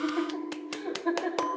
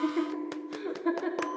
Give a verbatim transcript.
(no speech)